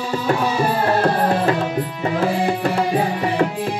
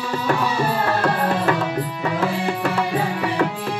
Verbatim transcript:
(no speech)